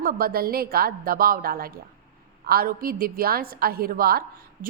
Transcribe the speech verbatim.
बदलने का दबाव डाला गया। आरोपी दिव्यांश अहिरवार